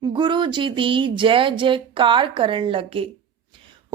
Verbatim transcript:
ਗੁਰੂ ਜੀ ਦੀ ਜੈ ਜੈਕਾਰ ਕਰਨ ਲੱਗੇ।